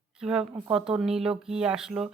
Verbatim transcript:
কিভাবে কত নিল, কি আসলো,